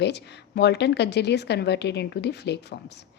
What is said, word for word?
which molten congeal is converted into the flake forms.